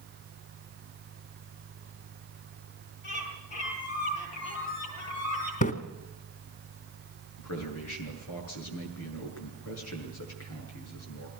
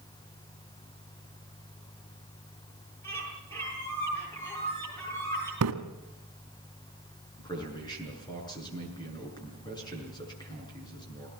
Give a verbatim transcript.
Preservation of foxes might be an open question in such counties as Norfolk